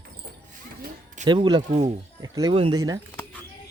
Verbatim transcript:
লেবুগুলা কু একটা লেবু দেখি না